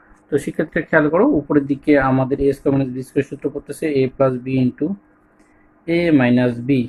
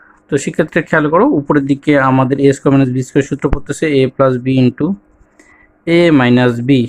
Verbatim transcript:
তো সেক্ষেত্রে খেয়াল করো উপরের দিকে আমাদের এ স্কোয়ার মাইনাস বি স্কোয়ার সূত্র পড়তেছে এ প্লাস বি ইন্টু এ মাইনাস বি